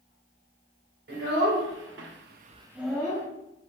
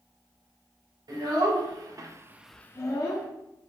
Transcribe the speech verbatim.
No. No.